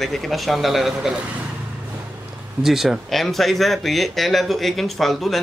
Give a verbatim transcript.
देखिए कितना शानदार लग रहा था कलर। जी सर, एम साइज है तो ये एल है तो एक इंच फालतू